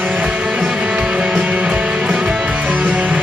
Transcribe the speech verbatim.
(no speech)